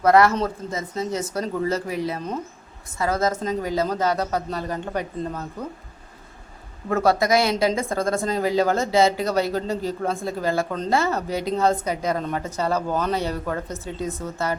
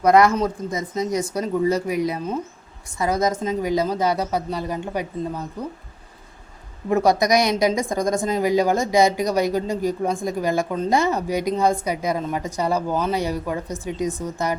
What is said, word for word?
వరాహమూర్తిని దర్శనం చేసుకొని గుడిలోకి వెళ్ళాము. సర్వదర్శనానికి వెళ్ళాము. దాదాపు పద్నాలుగు గంటలు పట్టింది మాకు. ఇప్పుడు కొత్తగా ఏంటంటే సర్వదర్శనానికి వెళ్ళే వాళ్ళు డైరెక్ట్గా వైకుంఠం క్యూ క్లాసులకి వెళ్లకుండా వెయిటింగ్ హాల్స్ కట్టారనమాట. చాలా బాగున్నాయి అవి కూడా ఫెసిలిటీస్. థర్డ్